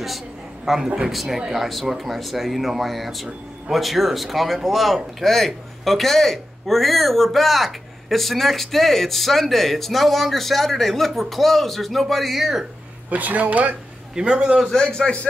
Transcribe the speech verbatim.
I'm the big snake guy, so what can I say? You know my answer. What's yours? Comment below. Okay, okay, we're here, we're back. It's the next day, it's Sunday, it's no longer Saturday. Look, we're closed, there's nobody here. But you know what? You remember those eggs I said?